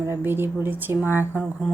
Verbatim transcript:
আমরা বেরিয়ে পড়েছি। মা এখন ঘুম